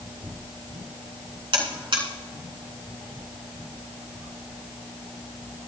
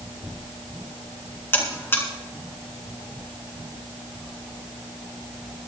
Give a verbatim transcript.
(no speech)